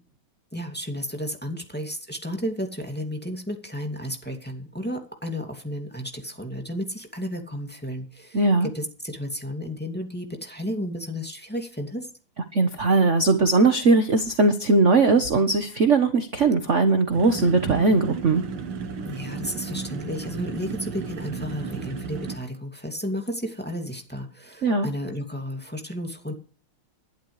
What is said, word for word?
Ja, schön, dass du das ansprichst. Starte virtuelle Meetings mit kleinen Icebreakern oder einer offenen Einstiegsrunde, damit sich alle willkommen fühlen. Ja, Gibt es Situationen, in denen du die Beteiligung besonders schwierig findest? auf jeden Fall. Also besonders schwierig ist es, wenn das Team neu ist und sich viele noch nicht kennen, vor allem in großen virtuellen Gruppen. Ja, das ist verständlich. Also lege zu Beginn einfache Regeln für die Beteiligung fest und mache sie für alle sichtbar. Ja. Eine lockere Vorstellungsrunde